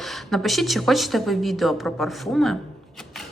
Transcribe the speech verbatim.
Напишіть, чи хочете ви відео про парфуми.